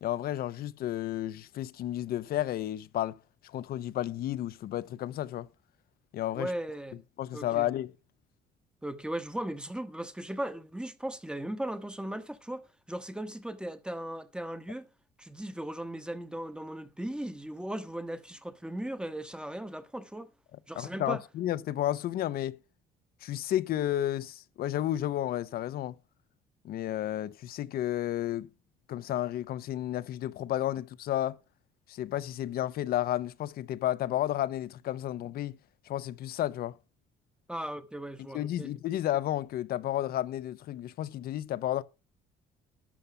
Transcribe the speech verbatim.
Et en vrai, genre, juste, euh, je fais ce qu'ils me disent de faire et je parle, je contredis pas le guide ou je fais pas de trucs comme ça, tu vois. Et en vrai, je je Ouais, pense que ça ok. va aller. Ok, ouais, je vois, mais surtout parce que je sais pas, lui, je pense qu'il avait même pas l'intention de mal faire, tu vois. Genre, c'est comme si toi, t'es, t'es un, t'es un lieu, tu te dis, je vais rejoindre mes amis dans, dans mon autre pays, je, oh, je vois une affiche contre le mur et elle sert à rien, je la prends, tu vois. Genre, c'est Après, même c'était un pas. souvenir, c'était pour un souvenir, mais tu sais que. Ouais, j'avoue, j'avoue, en vrai, t'as raison, hein. Mais euh, tu sais que comme c'est un ré- comme c'est une affiche de propagande et tout ça, je sais pas si c'est bien fait de la ramener. Je pense que t'es pas, t'as pas le droit de ramener des trucs comme ça dans ton pays. Je pense que c'est plus ça, tu vois. Ah, ok, ouais, je Ils te vois. disent, ils Et- te disent avant que t'as pas le droit de ramener des trucs. Je pense qu'ils te disent que t'as pas le droit